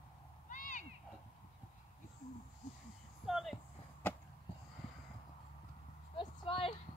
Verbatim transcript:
Sorry. Das zwei.